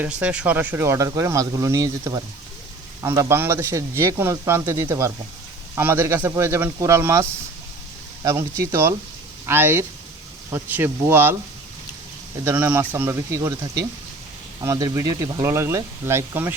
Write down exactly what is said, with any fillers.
থেকে সরাসরি অর্ডার করে মাছগুলো নিয়ে যেতে পারেন। আমরা বাংলাদেশের যে কোনো প্রান্তে দিতে পারবো। আমাদের কাছে পেয়ে যাবেন কোরাল মাছ এবং চিতল, আইর, হচ্ছে বোয়াল, এ ধরনের মাছ আমরা বিক্রি করে থাকি। আমাদের ভিডিওটি ভালো লাগলে লাইক কমেন্ট